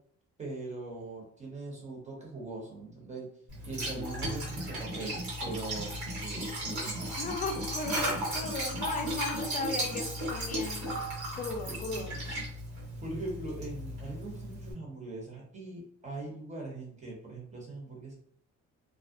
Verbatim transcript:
pero tiene su toque jugoso, ¿me entendéis? Y el segundo es de papel, pero No, pero crudo. No, es más, no sabía que venían crudo, crudo. por ejemplo, en, a mí me gustan mucho las hamburguesas y hay lugares en que, por ejemplo, hacen hamburguesas